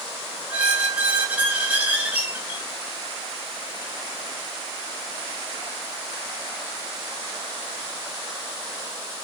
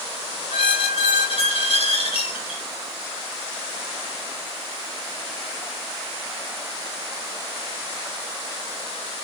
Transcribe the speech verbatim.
(no speech)